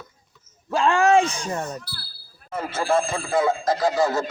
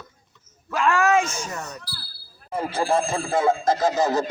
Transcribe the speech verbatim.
football একাদশ